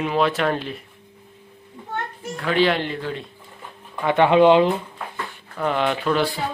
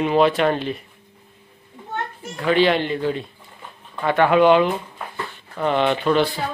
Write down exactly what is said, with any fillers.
Watch आणली, घडी आणली घडी. आता हळूहळू थोडंसं